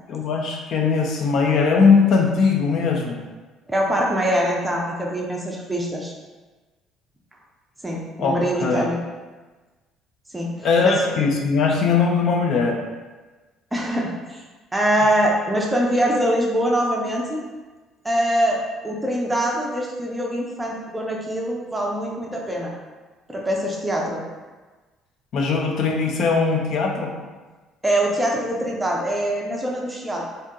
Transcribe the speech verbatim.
Eu acho que é nesse Maier, é um muito antigo mesmo. É o Parque Maier, então, que havia imensas revistas. Sim, em Maria Ok. Vitória. Sim. Acho que sim, acho que tinha o nome de uma mulher. Ah, mas quando vieres a Lisboa novamente, ah, o Trindade, desde que o Diogo Infante pegou naquilo, vale muito, muito a pena para peças de teatro. Mas o Trin- isso é um teatro? É o Teatro da Trindade, é na zona do Chiado.